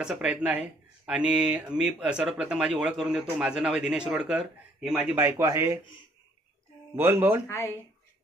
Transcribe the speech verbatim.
असा प्रयत्न आहे। आणि मी सर्वप्रथम माझी ओळख करून देतो। माझं नाव आहे दिनेश रोडकर, ही माझी बायको आहे। बोल बोल हाय।